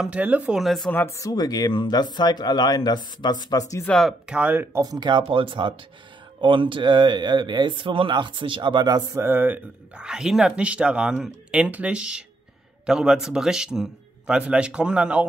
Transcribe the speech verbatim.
am Telefon ist und hat es zugegeben. Das zeigt allein, dass, was, was dieser Kerl auf dem Kerbholz hat. Und äh, er ist fünfundachtzig, aber das äh, hindert nicht daran, endlich darüber zu berichten. Weil vielleicht kommen dann auch